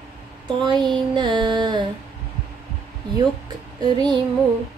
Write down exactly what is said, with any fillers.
طينا يكرم